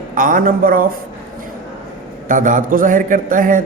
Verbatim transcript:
uh number of तादाद को ज़ाहिर करता है,